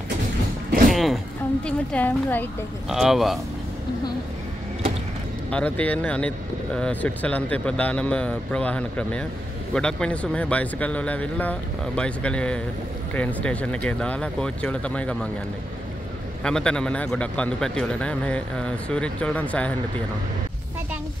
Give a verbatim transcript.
අන්තිමට term right එක ආවා. අර තියෙන්නේ අනිත් ස්විට්සර්ලන්තයේ ප්‍රධානම ප්‍රවාහන ක්‍රමය. ගොඩක් මිනිස්සු මෙහෙ බයිසිකල් වල ඇවිල්ලා බයිසිකලේ ට්‍රේන් ස්ටේෂන් එකේ දාලා කෝච්චි වල තමයි ගමන් යන්නේ. හැමතැනම නෑ, ගොඩක් කඳු පැති වල නෑ. මෙහෙ සූරිච් වල නම් සෑහෙන්න තියෙනවා.